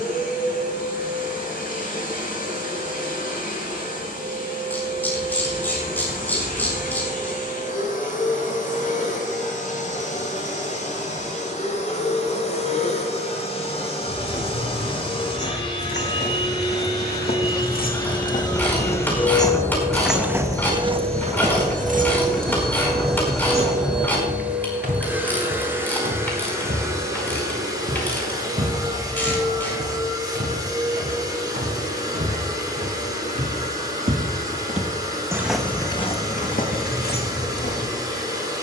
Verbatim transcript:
(no speech)